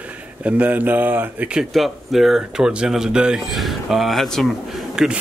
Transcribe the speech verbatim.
And then uh, it kicked up there towards the end of the day. Uh, I had some good